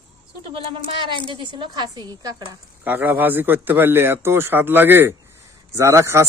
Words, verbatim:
ছোটবেলা আমার মা রান্না দিয়েছিল খাসি কাঁকড়া কাঁকড়া ভাজি করতে পারলে এত স্বাদ লাগে, যারা খাস